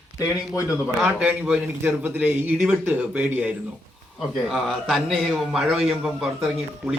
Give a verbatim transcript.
Turning point ഒന്ന് പറയാം. ആ ടേണിംഗ് പോയിന്റ് എനിക്ക് ചെറുപ്പത്തിലെ ഇടിവെട്ട് പേടിയായിരുന്നു. തന്നെ മഴ പെയ്യുമ്പം പുറത്തിറങ്ങി കുളി